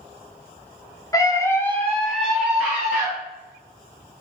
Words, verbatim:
(no speech)